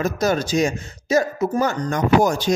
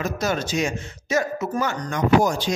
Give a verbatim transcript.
વળતર છે તે ટૂંકમાં નફો છે